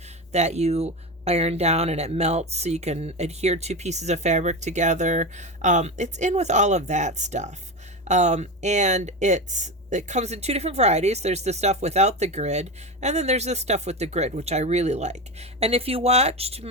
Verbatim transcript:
that you iron down and it melts so you can adhere two pieces of fabric together. Um, it's in with all of that stuff. Um, and it's it comes in two different varieties. There's the stuff without the grid, and then there's the stuff with the grid, which I really like. And if you watched